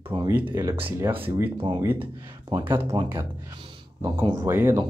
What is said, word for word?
point huit et l'auxiliaire c'est huit point huit point quatre point quatre. Donc, comme vous voyez, donc